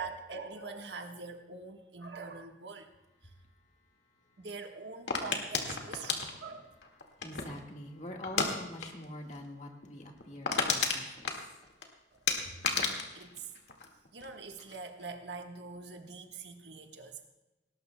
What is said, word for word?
that everyone has their own internal world, their own complex history. Exactly. We're all so much more than what we appear on the surface. It's, you know, it's like, like, like those uh, deep sea creatures.